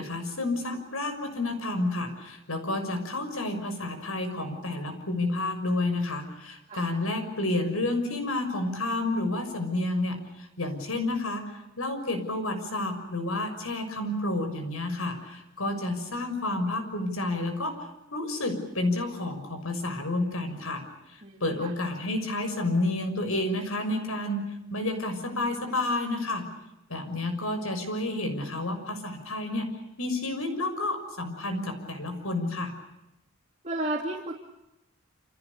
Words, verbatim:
นะคะซึมซับรากวัฒนธรรมค่ะแล้วก็จะเข้าใจภาษาไทยของแต่ละภูมิภาคด้วยนะคะการแลกเปลี่ยนเรื่องที่มาของคำหรือว่าสำเนียงเนี่ยอย่างเช่นนะคะเล่าเกร็ดประวัติศาสตร์หรือว่าแชร์คำโปรดอย่างนี้ค่ะก็จะสร้างความภาคภูมิใจแล้วก็รู้สึกเป็นเจ้าของของภาษาร่วมกันค่ะเปิดโอกาสให้ใช้สำเนียงตัวเองนะคะในการบรรยากาศสบายๆนะคะแบบนี้ก็จะช่วยให้เห็นนะคะว่าภาษาไทยเนี่ยมีชีวิตแล้วก็สัมพันธ์กับแต่ละคนค่ะเวลาที่คุณ